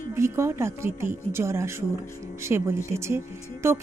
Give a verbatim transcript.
বিকট আকৃতি জরাসুর। সে বলিতেছে, তোকে